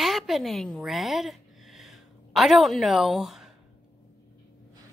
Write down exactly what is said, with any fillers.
happening, Red? I don't know.